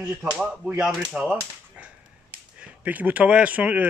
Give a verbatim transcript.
Tava, bu yavru tava. Peki bu tavaya son,